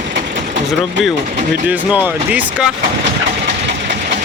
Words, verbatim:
Зробив відрізного диска.